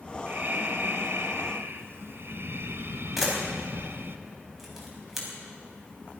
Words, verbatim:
(no speech)